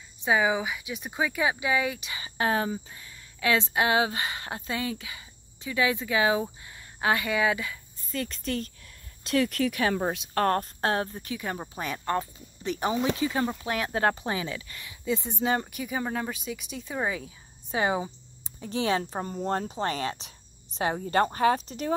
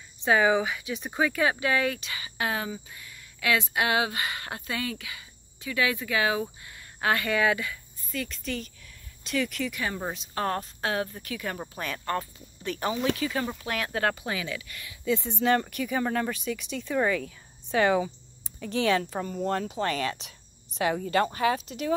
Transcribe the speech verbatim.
So just a quick update. Um, as of, I think, two days ago, I had sixty-two cucumbers off of the cucumber plant, off the only cucumber plant that I planted. This is num cucumber number sixty-three. So again, from one plant. So you don't have to do